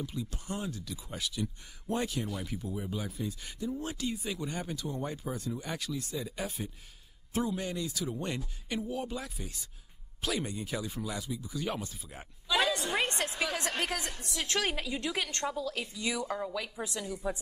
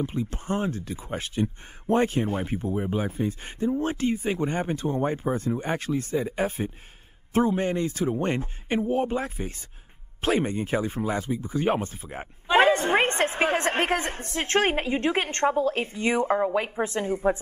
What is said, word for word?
simply pondered the question, why can't white people wear blackface? Then what do you think would happen to a white person who actually said F it, threw mayonnaise to the wind, and wore blackface? Play Megyn Kelly from last week because y'all must have forgot. What is racist? Because, because so truly, you do get in trouble if you are a white person who puts